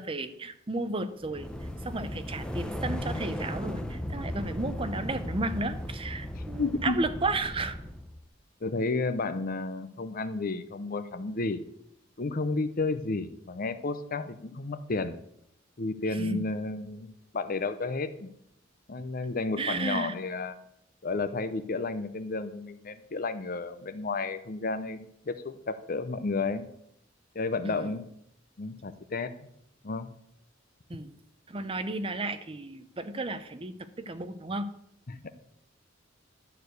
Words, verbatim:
phải mua vợt rồi, xong lại phải trả tiền sân cho thầy giáo rồi, xong lại còn phải mua quần áo đẹp để mặc nữa. Áp lực quá. Tôi thấy bạn không ăn gì, không mua sắm gì, cũng không đi chơi gì, mà nghe podcast thì cũng không mất tiền. Thì tiền bạn để đâu cho hết. Anh dành một khoản nhỏ thì gọi là thay vì chữa lành ở trên giường thì mình nên chữa lành ở bên ngoài không gian, hay tiếp xúc gặp gỡ mọi người, chơi vận động, xả stress, đúng không? Ừ. Còn nói đi nói lại thì vẫn cứ là phải đi tập pickleball, đúng không?